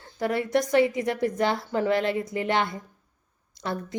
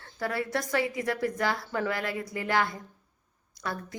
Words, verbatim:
तर इथं सई तिचा पिझ्झा बनवायला घेतलेला आहे. अगदी